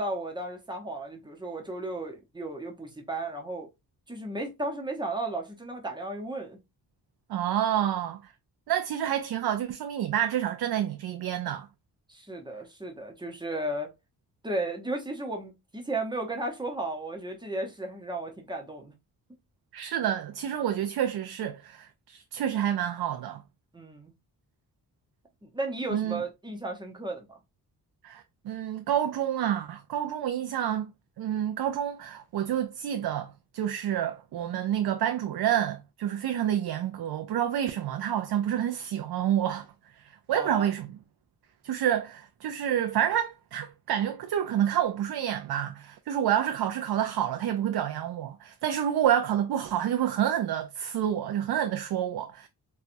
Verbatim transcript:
到我当时撒谎了，就比如说我周六有有补习班，然后就是没当时没想到老师真的会打电话问。哦，那其实还挺好，就说明你爸至少站在你这一边的。是的，是的，就是对，尤其是我提前没有跟他说好，我觉得这件事还是让我挺感动的。是的，其实我觉得确实是，确实还蛮好的。嗯，那你有什嗯么印象深刻的吗？嗯，高中啊，高中我印象，嗯，高中我就记得就是我们那个班主任就是非常的严格，我不知道为什么他好像不是很喜欢我，我也不知道为什啊，么。就是就是反正他他感觉就是可能看我不顺眼吧，就是我要是考试考得好了，他也不会表扬我，但是如果我要考得不好，他就会狠狠的呲我，就狠狠的说我。